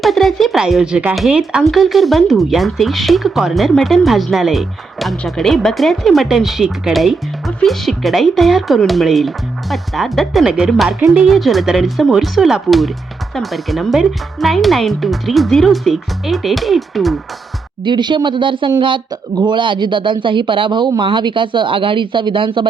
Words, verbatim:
पत्राचे प्रायोजक आहेत अंकलकर बंधू यांचे शीख कॉर्नर मटन भाजनालय। आमच्याकडे बकऱ्याचे मटन शीख कढई व फिश शीख कढई तयार करून मिळेल। पत्ता दत्तनगर मार्कंडेय जलतरण समोर सोलापूर। संपर्क number nine nine to three zero six eight eight eight to. दीडशे मतदारसंघात घोळा अजितदादांचाही पराभव। महाविकास आघाडीचा विधानसभा